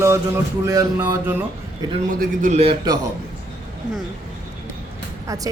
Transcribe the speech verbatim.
নেওয়ার জন্য two layer নেওয়ার জন্য এটার মধ্যে কিন্তু লেয়ারটা হবে। হুম আচ্ছা